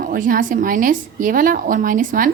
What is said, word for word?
और यहाँ से माइनस ये वाला और माइनस वन